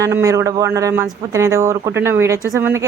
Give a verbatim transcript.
నన్ను మీరు కూడా బాగుండాలని మనస్ఫూర్తిని అయితే కోరుకుంటున్నాను. వీడియో చూసే ముందుకే